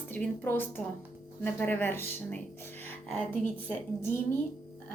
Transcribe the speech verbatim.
Він просто неперевершений. Дивіться, Дімі